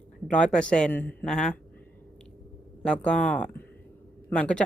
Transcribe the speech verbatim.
ร้อยเปอร์เซ็นต์นะคะแล้วก็มันก็จะ